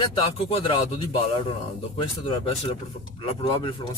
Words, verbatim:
L'attacco quadrato di Dybala Ronaldo, questa dovrebbe essere la, pro la probabile formazione